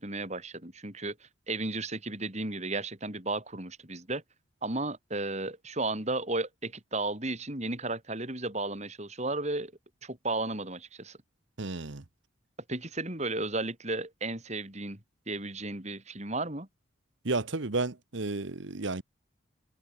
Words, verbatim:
büyümeye başladım. Çünkü Avengers ekibi dediğim gibi gerçekten bir bağ kurmuştu bizde. Ama e, şu anda o ekip dağıldığı için yeni karakterleri bize bağlamaya çalışıyorlar ve çok bağlanamadım açıkçası. Hmm. Peki senin böyle özellikle en sevdiğin diyebileceğin bir film var mı? Ya tabii ben e, yani